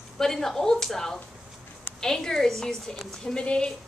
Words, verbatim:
But in the Old South, anger is used to intimidate